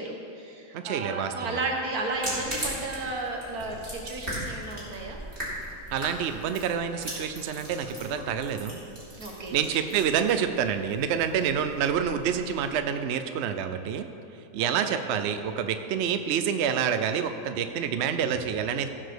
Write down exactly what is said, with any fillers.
ఆ! చేయలేరు ఆహ్, వాస్తవం అది. అలాంటి అలా ఇబ్బంది పడ్డ ల సిట్యుయేషన్స్ ఏమైనా ఉన్నాయా? అలాంటి ఇబ్బందికరమైన సిట్యుయేషన్స్ అనంటే నాకు ఇప్పటిదాకా తగలలేదు. ఓకే. నేను చెప్పే విధంగా చెప్తానండి. ఎందుకనంటే నేను నలుగురిని ఉద్దేశించి మాట్లాడడానికి నేర్చుకున్నాను కాబట్టి, ఎలా చెప్పాలి? ఒక వ్యక్తిని ప్లీజింగ్‌గా ఎలా అడగాలి? ఒక వ్యక్తిని డిమాండ్ ఎలా చేయాలి? అనేది